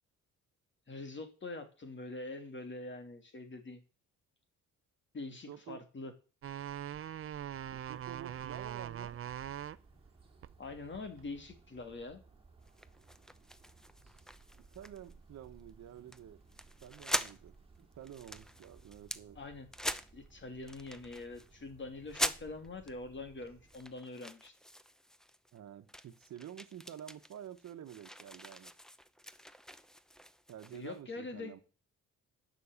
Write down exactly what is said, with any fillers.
Risotto yaptım böyle en böyle yani şey dediğim değişik Risotto, farklı. risottoda pilav var ya. Aynen ama bir değişik pilav ya. İtalyan pilavı mıydı ya, öyle de. İtalyan mıydı? İtalyan olmuş lazım, evet evet. Aynen. İtalya'nın yemeği, evet. Şu Danilo Şef falan var ya, oradan görmüş. Ondan öğrenmiştim. Ha, peki seviyor musun İtalyan mutfağı, yoksa öyle mi denk geldi yani? Tercih eder Yok misin ya öyle de İtalyan?